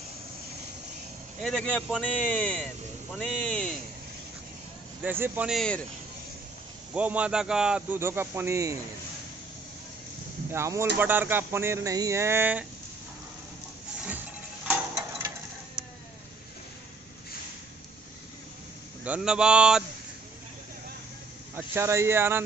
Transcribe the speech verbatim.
ये देखिए पनीर, पनीर देसी पनीर, गौ माता का दूधों का पनीर। ये अमूल बटर का पनीर नहीं है। धन्यवाद, अच्छा रहिए, आनंद।